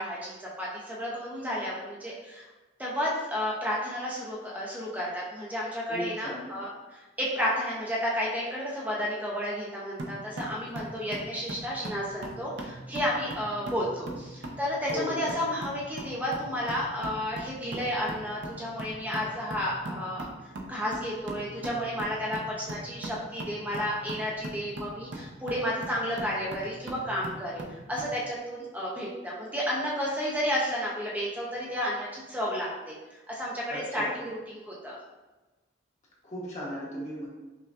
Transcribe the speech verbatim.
भाजी, चपाती सगळं करून झाल्यावर म्हणजे तेव्हाच अ, प्रार्थनेला सुरू अ, सुरू करतात. म्हणजे आमच्याकडे खूप ना छान. अ, एक प्रार्थना आहे म्हणजे आता काही-काहींकडे कसं वदानी कवळं घेता म्हणतात, तसं आम्ही म्हणतो यज्ञशिष्टा शिनासनतो हे आम्ही अ, बोलतो. तर हो. त्याच्यामध्ये असा भाव आहे, की देवा तू मला अ, हे दिलंय अन्न, तुझ्यामुळे मी आज हा अ, घास घेतोय, तुझ्यामुळे मला त्याला पचनाची शक्ती दे, मला एनर्जी दे, मग मी पुढे माझं चांगलं कार्य करेल किंवा काम करेल, असं त्याच्यातून अ, भेटतं. मग ते अन्न कसंही जरी असलं ना आपल्याला बेचव तरी त्या अन्नाची चव लागते. असं आमच्याकडे अच्छा. स्टार्टिंग रूटीन होतं. खूप छान आणि तुम्ही